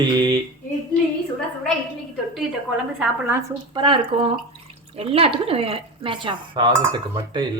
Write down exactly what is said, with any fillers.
இட்லி சுட சுட இட்லிக்கு தொட்டு இதை குழம்பு சாப்பிடலாம், சூப்பராக இருக்கும், எல்லாத்துக்கும் மேட்ச் ஆகும். சாதத்துக்கு மட்டும் இல்லை.